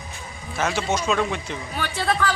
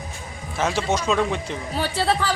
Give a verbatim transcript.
তাহলে তো পোস্টমর্টম করতে হবে।